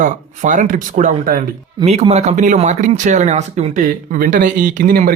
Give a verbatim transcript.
Foreign trips కూడా ఉంటాయండి. మీకు మన కంపెనీలో మార్కెటింగ్ చేయాలనే ఆసక్తి ఉంటే వెంటనే ఈ కింది నెంబర్